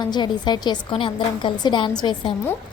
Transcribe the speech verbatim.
మంచిగా డిసైడ్ చేసుకొని అందరం కలిసి డ్యాన్స్ వేసాము.